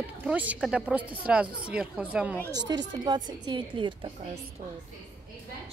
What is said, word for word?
Проще, когда просто сразу сверху замок. четыреста двадцать девять лир такая стоит.